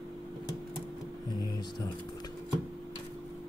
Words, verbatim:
It's not good.